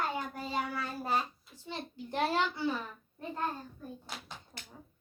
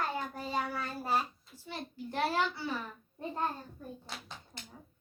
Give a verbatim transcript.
Yapacağım anne. İsmet bir daha yapma. Bir daha yapacağım. Tamam.